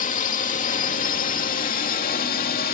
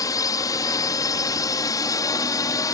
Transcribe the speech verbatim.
(no speech)